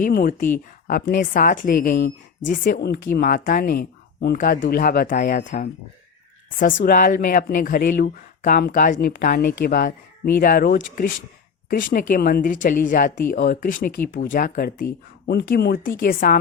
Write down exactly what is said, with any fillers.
वही मूर्ति अपने साथ ले गईं जिसे उनकी माता ने उनका दूल्हा बताया था। ससुराल में अपने घरेलू कामकाज निपटाने के बाद मीरा रोज कृष्ण कृष्ण के मंदिर चली जाती और कृष्ण की पूजा करती। उनकी मूर्ति के सामने